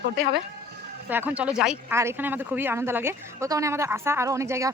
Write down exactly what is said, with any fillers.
করতেই হবে। তো এখন চলো যাই। আর এখানে আমাদের খুবই আনন্দ লাগে, ওই কারণে আমাদের আসা। আরও অনেক জায়গা